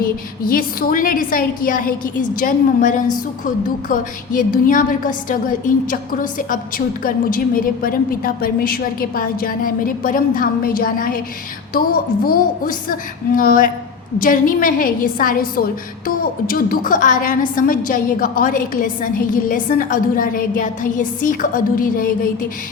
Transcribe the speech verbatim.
ये सोल ने डिसाइड किया है कि इस जन्म मरण सुख दुख ये दुनिया भर का स्ट्रगल इन चक्रों से अब छूटकर मुझे मेरे परम पिता परमेश्वर के पास जाना है, मेरे परम धाम में जाना है। तो वो उस जर्नी में है ये सारे सोल। तो जो दुख आ रहा है ना, समझ जाइएगा और एक लेसन है, ये लेसन अधूरा रह गया था, ये सीख अधूरी रह गई थी।